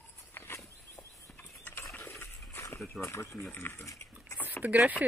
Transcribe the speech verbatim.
Ты, чувак, больше не отвлекай. Фотографии.